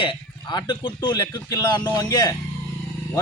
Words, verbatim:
ಆಟಕ್ಕುಟ್ಟು ಲೆಕ್ಕಕ್ಕಿಲ್ಲ ಅನ್ನೋ ಹಂಗೆ